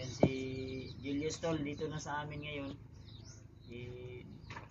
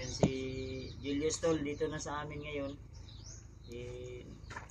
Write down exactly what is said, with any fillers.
Si Julius Tol dito na sa amin ngayon. Eh,